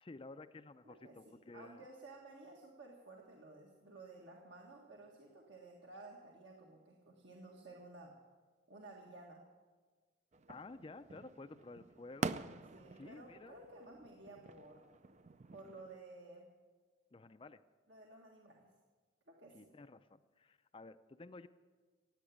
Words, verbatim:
Sí, la verdad que es lo Porque mejorcito, sí, porque aunque se vería súper fuerte lo de, lo de las manos, pero siento que de entrada estaría como que escogiendo ser una, una villana. ah, ya, claro, puede controlar el fuego. Sí, Sí, pero mira, creo que más me iría por, por lo de, los animales. lo de los animales. Creo que Sí, sí. tienes razón. A ver, te tengo yo.